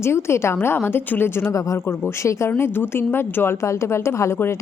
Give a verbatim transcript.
যেহেতু এটা আমরা আমাদের চুলের জন্য ব্যবহার করব, সেই কারণে দু তিনবার জল পাল্টে পাল্টে ভালো করে